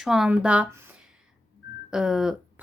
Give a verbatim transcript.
şu anda e,